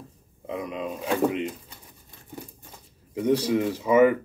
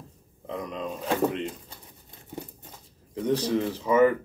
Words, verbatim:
I don't know, everybody, if this is hard,